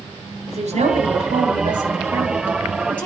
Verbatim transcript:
If there's nobody at home, some problem, or